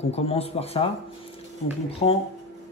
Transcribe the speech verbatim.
On commence par ça. Donc on prend